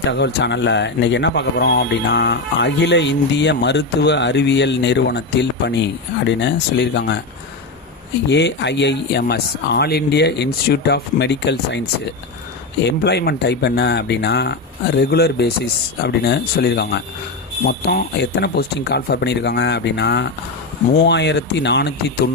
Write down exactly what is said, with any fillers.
தகவல் சேனலில் இன்றைக்கி என்ன பார்க்க போகிறோம் அப்படின்னா, அகில இந்திய மருத்துவ அறிவியல் நிறுவனத்தில் பணி அப்படின்னு சொல்லியிருக்காங்க. AIIMS all India institute of medical science. Employment type என்ன அப்படின்னா ரெகுலர் பேசிஸ் அப்படின்னு சொல்லியிருக்காங்க. மொத்தம் எத்தனை போஸ்டிங் கால் ஃபார் பண்ணியிருக்காங்க அப்படின்னா மூவாயிரத்தி நானூற்றி தொண்ணூறு